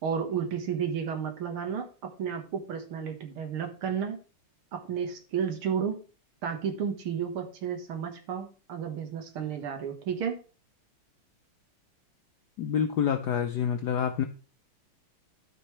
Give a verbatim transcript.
और उल्टी सीधी जगह मत लगाना। अपने आप को पर्सनालिटी डेवलप करना, अपने स्किल्स जोड़ो ताकि तुम चीजों को अच्छे से समझ पाओ अगर बिजनेस करने जा रहे हो। ठीक है? बिल्कुल आकाश जी, मतलब आपने